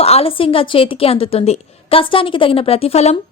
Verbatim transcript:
ఆలస్యంగా చేతికి అందుతుంది. కష్టానికి తగిన ప్రతిఫలం